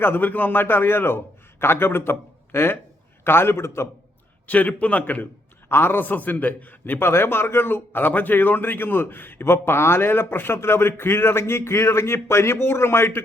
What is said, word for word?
അത് ഇവർക്ക് നന്നായിട്ട് അറിയാലോ. കാക്കപിടുത്തം, ഏ കാലുപിടുത്തം, ചെരുപ്പ് നക്കൽ, ആർ എസ് എസിൻ്റെ ഇനിയിപ്പോൾ അതേ മാർഗ്ഗമുള്ളൂ. അതപ്പം ചെയ്തുകൊണ്ടിരിക്കുന്നത്. ഇപ്പോൾ പാലയിലെ പ്രശ്നത്തിൽ അവർ കീഴടങ്ങി കീഴടങ്ങി പരിപൂർണമായിട്ട്